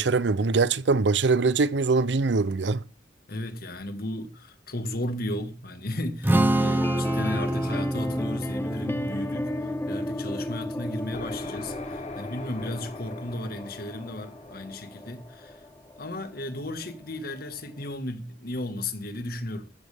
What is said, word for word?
başaramıyor. Bunu gerçekten başarabilecek miyiz onu bilmiyorum ya. Evet yani bu çok zor bir yol. Hani e, cidden artık hayata atılıyoruz diyebilirim. Büyüdük ve artık çalışma hayatına girmeye başlayacağız. Hani bilmiyorum birazcık korkum da var, endişelerim de var aynı şekilde. Ama e, doğru şekilde ilerlersek niye olma, niye olmasın diye de düşünüyorum.